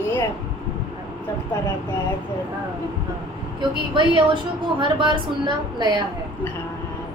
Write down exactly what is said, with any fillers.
ये सबका रहता है ऐसे। हाँ हाँ, क्योंकि वही ओशो को हर बार सुनना नया है। हाँ